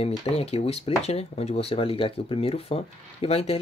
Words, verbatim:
Tem aqui o split, né? Onde você vai ligar aqui o primeiro fã e vai interligar